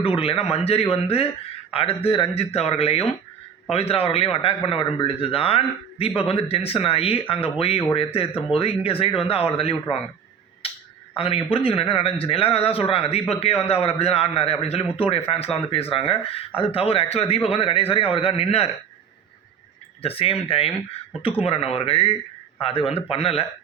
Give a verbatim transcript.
கொடுக்கல. ஏன்னா மஞ்சரி வந்து அடுத்து ரஞ்சித் அவர்களையும் பவித்ரா அவர்களையும் அட்டாக் பண்ண வரும் பொழுது தான் தீபக் வந்து டென்ஷன் ஆகி அங்கே போய் ஒரு எத்து ஏற்றும் போது இங்கே சைடு வந்து அவரை தள்ளி விட்டுருவாங்க. அங்கே நீங்கள் புரிஞ்சுக்கணும் என்ன நடந்துச்சுன்னு. எல்லாரும் அதான் சொல்கிறாங்க, தீபக்கே வந்து அவர் அப்படி தான் ஆடினார் அப்படின்னு சொல்லி முத்துவோடைய ஃபேன்ஸ்லாம் வந்து பேசுகிறாங்க. அது தவறு. ஆக்சுவலாக தீபக் வந்து கடைசி வரைக்கும் அவருக்காக நின்னார். த சேம் டைம் முத்துக்குமரன் அவர்கள் அது வந்து பண்ணலை.